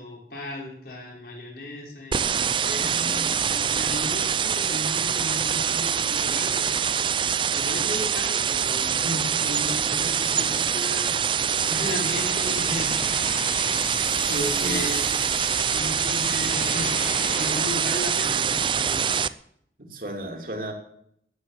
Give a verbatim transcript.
o palta, mayonesa, eh, pero no recuerdo el nombre de la persona que lo hizo. En ese lugar, en los terrenos, es un ambiente intenso, porque en algún lugar la pena. Suena, suena